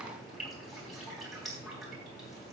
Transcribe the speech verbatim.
(no speech)